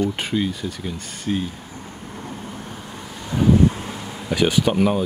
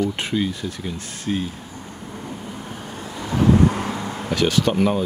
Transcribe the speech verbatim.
Trees, as you can see. I shall stop now.